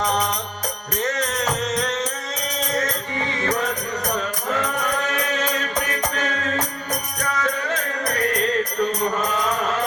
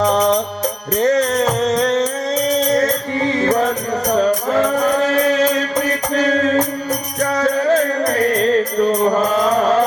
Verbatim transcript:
रे जीवन समर्पित चरण में तुम्हारा